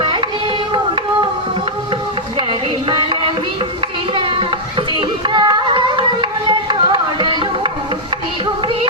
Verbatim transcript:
గరిమల